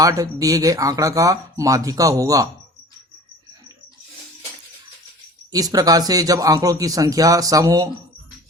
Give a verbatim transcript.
आठ दिए गए आंकड़ा का माध्यिका होगा। इस प्रकार से जब आंकड़ों की संख्या सम हो